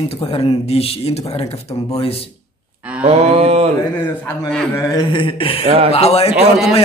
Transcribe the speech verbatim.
انت ku xiran diish inta ku xiran kaftan boys oo inay asxaab ma leedahay waxa way inta